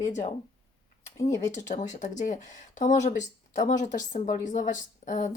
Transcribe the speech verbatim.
wiedział i nie wiecie, czemu się tak dzieje. To może być, to może też symbolizować